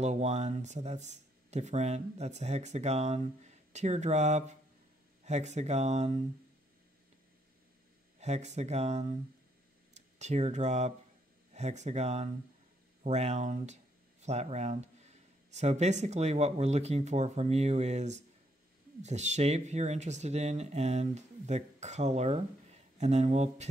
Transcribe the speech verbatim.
one, so that's different. That's a hexagon, teardrop, hexagon, hexagon, teardrop, hexagon, round, flat round. So basically what we're looking for from you is the shape you're interested in and the color, and then we'll pick